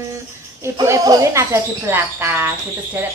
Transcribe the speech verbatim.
ibu-ibu ini ada di belakang gitu.